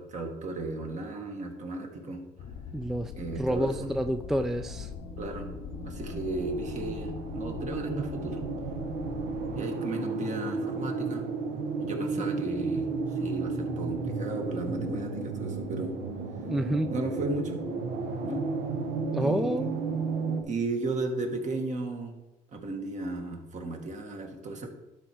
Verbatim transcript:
traductores online, automáticos. Los eh, robots traductores. Claro, así que dije, no creo que tenga futuro. Y ahí me cambié a informática. Yo pensaba que sí, iba a ser un poco complicado por las matemáticas, todo eso, pero uh-huh. no lo fue mucho. ¿No? Oh. Y yo desde pequeño aprendí a formatear, todo ese